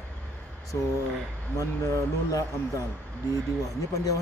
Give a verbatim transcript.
so man loolu laa am daal di di wax ñëpp a ngi wax